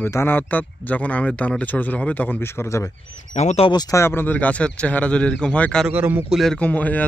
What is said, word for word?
দানা অর্থাৎ যখন আমের দানাটা ছোটো ছোটো হবে তখন বিষ করা যাবে। এমতো অবস্থায় আপনাদের গাছের চেহারা যদি এরকম হয়, কারো কারো মুকুল এরকম হয়ে